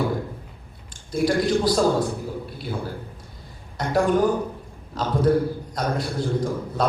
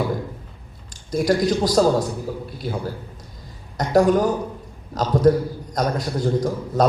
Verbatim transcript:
হবে। তো এটার কিছু প্রস্তাবনা আছে, কি কি হবে। একটা হলো আপনাদের এলাকার সাথে জড়িত